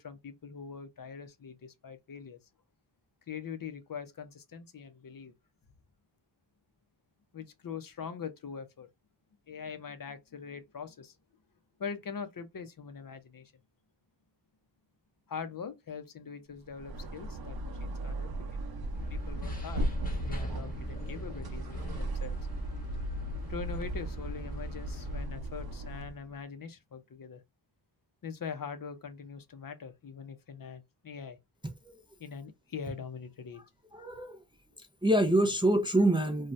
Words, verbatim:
from people who work tirelessly despite failures. Creativity requires consistency and belief, which grows stronger through effort. A I might accelerate process, but it cannot replace human imagination. Hard work helps individuals develop skills that machines can't replicate. When people work hard, they unlock hidden capabilities within themselves. True innovative solving emerges when efforts and imagination work together. This is why hard work continues to matter, even if in an A I in an A I dominated age. Yeah, you're so true, man.